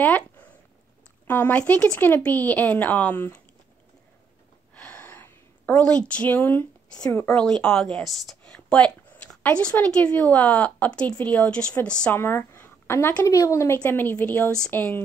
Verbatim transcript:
that. Um, I think it's going to be in um, early June through early August. But I just want to give you a update video just for the summer. I'm not going to be able to make that many videos in